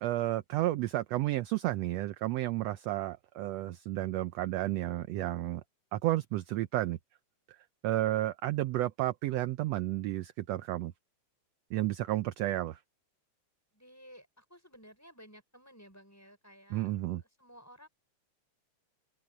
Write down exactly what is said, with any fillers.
Eee, kalau di saat kamu yang susah nih ya, kamu yang merasa, eee, sedang dalam keadaan yang yang, "Aku harus bercerita nih." Eee, ada berapa pilihan teman di sekitar kamu, yang bisa kamu percayalah? Di aku sebenarnya banyak temen ya, Bang, ya, kayak Mhm mhm. semua orang